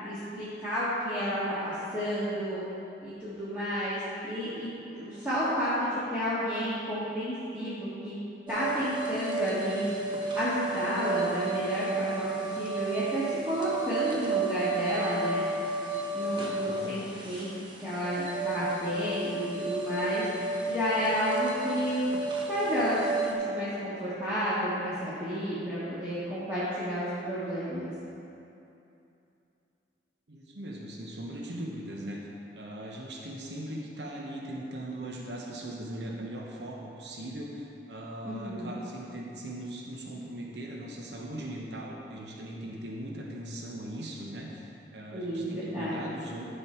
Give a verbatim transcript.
explicar o que ela está passando e tudo mais. E e só o fato de ter alguém compreensivo que está tentando ali ajudá-la da melhor forma possível e até se colocando no lugar dela, né, no nos sentimentos que ela está tendo e tudo mais, já é algo que faz ela se sentir mais confortável para se abrir, para poder compartilhar os problemas. Isso mesmo, sem sombra de dúvidas, né. Hã, a gente tem sempre que estar ali tentando ajudar as pessoas das melhor da melhor forma possível, hã, Uhum. claro, sem ten sem nos nos comprometer a nossa saúde mental, porque a gente também tem que ter muita atenção a isso, né. Hã, a gente Sim, tem que cuidar verdade. dos outros.